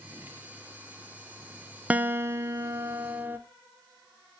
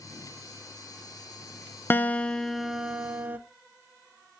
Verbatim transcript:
(no speech)